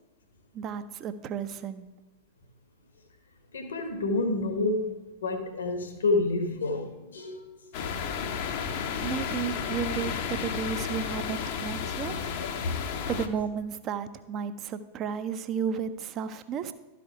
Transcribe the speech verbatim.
That's a present. People don't know what else to live for. Maybe you live for the days you haven't met yet, for the moments that might surprise you with softness.